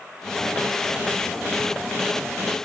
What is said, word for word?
(no speech)